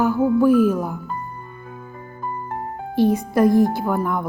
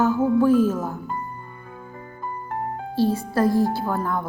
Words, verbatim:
загубила. І стоїть вона в